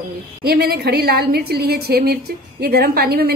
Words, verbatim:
ये मैंने खड़ी लाल मिर्च ली है, छह मिर्च। ये गर्म पानी में